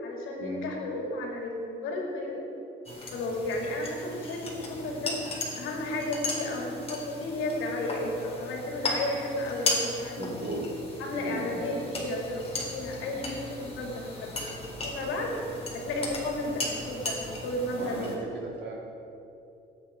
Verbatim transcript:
علشان ننجح ونقوم على رجلي. مرِض بيا، خلاص يعني أنا ممكن في بالي في الموقف ده أهم حاجة هي أو أهم خطوة فيه هي الدعاية، يعني لو عملت له دعاية حلوة أوي حملة إعلانية فيها بتوصّل فيها أي مبلغ ده، فيما بعد هتلاقي مقابل تأثير ده، مقابل مبلغ ده. كده فعلًا.